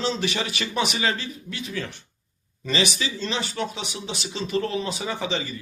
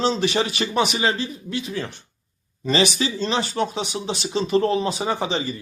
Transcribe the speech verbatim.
dışarı çıkmasıyla bitmiyor. Neslin inanç noktasında sıkıntılı olmasına kadar gidiyor.